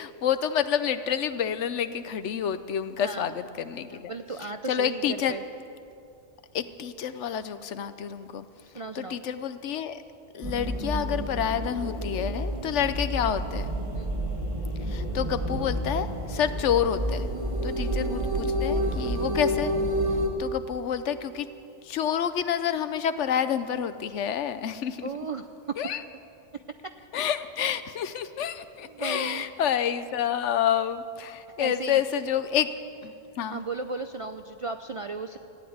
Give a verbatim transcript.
वो तो मतलब लिटरली बेलन लेके खड़ी होती है उनका हाँ। स्वागत करने के लिए। तो तो चलो एक टीचर एक टीचर वाला जोक सुनाती हूँ तुमको। सुनाओ, तो टीचर बोलती है लड़कियां अगर पराया धन होती है तो लड़के क्या होते हैं? तो गप्पू बोलता है सर चोर होते हैं। तो टीचर पूछते हैं कि वो कैसे? तो गप्पू बोलता है क्योंकि चोरों की नजर हमेशा पराया धन पर होती है। भाई साहब ऐसे ऐसे जो एक हाँ बोलो बोलो सुनाओ मुझे जो आप सुना रहे हो।